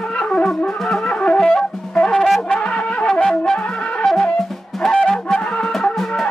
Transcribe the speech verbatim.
(no speech)